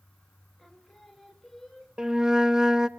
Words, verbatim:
I'm gonna be